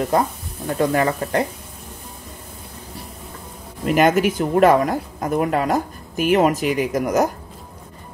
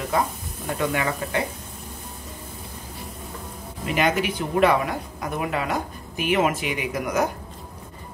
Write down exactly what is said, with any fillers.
എടുക്കാം. എന്നിട്ടൊന്ന് ഇളക്കട്ടെ. വിനാഗിരി ചൂടാവണം, അതുകൊണ്ടാണ് തീ ഓൺ ചെയ്തേക്കുന്നത്.